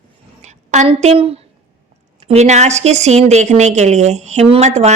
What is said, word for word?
अंतिम विनाश की सीन देखने के लिए हिम्मतवान